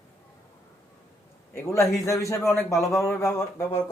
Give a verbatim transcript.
এগুলা হিজাব হিসাবে অনেক ভালোভাবে ব্যবহার